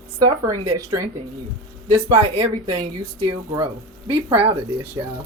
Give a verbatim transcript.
Suffering that strengthens you. Despite everything, you still grow. Be proud of this, y'all.